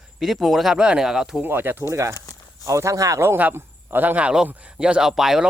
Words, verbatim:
วิธีปลูกนะครับเด้อเนี่ยเอาถุงออกจากถุงนี่ก็เอาทั้งหากลงครับเอาทั้งหากลงเดี๋ยวจะเอาปลายมาลง